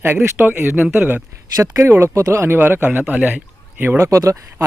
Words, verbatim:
ॲग्रिस्टॉक योजनेअंतर्गत शेतकरी ओळखपत्र अनिवार्य करण्यात आले आहे. हे ओळखपत्र